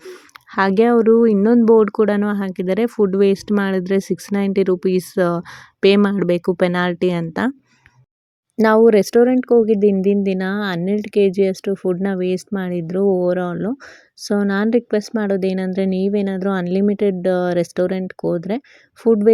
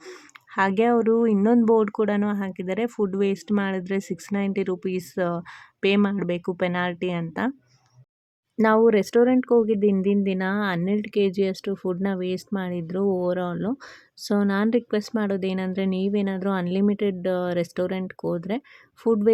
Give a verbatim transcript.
ಹಾಗೆ ಅವರು ಇನ್ನೊಂದು ಬೋರ್ಡ್ ಕೂಡ ಹಾಕಿದ್ದಾರೆ, ಫುಡ್ ವೇಸ್ಟ್ ಮಾಡಿದ್ರೆ ಸಿಕ್ಸ್ ನೈಂಟಿ ರುಪೀಸ್ ಪೇ ಮಾಡಬೇಕು ಪೆನಾಲ್ಟಿ ಅಂತ. ನಾವು ರೆಸ್ಟೋರೆಂಟ್ಗೆ ಹೋಗಿದ್ದು ಹಿಂದಿನ ದಿನ ಹನ್ನೆರಡು ಕೆ ಜಿಯಷ್ಟು ಫುಡ್ನ ವೇಸ್ಟ್ ಮಾಡಿದ್ರು ಓವರಾಲು. ಸೊ ನಾನು ರಿಕ್ವೆಸ್ಟ್ ಮಾಡೋದೇನೆಂದರೆ, ನೀವೇನಾದರೂ ಅನ್ಲಿಮಿಟೆಡ್ ರೆಸ್ಟೋರೆಂಟ್ಗೆ ಹೋದರೆ ಫುಡ್